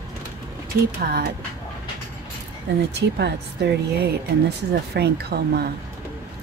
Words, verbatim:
teapot, and the teapot's thirty-eight, and this is a Frankoma.